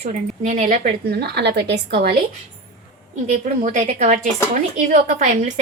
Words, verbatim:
చూడండి నేను ఎలా పెడుతున్నానో అలా పెట్టేసుకోవాలి. ఇంకా ఇప్పుడు మూత అయితే కవర్ చేసుకొని ఇవి ఒక ఫైవ్ మినిట్స్